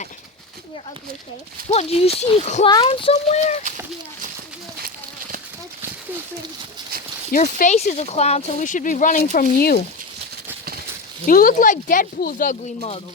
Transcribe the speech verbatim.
Your ugly face. What, do you see a clown somewhere? Yeah. That's too pretty. Your face is a clown, so we should be running from you. You look like Deadpool's ugly mug.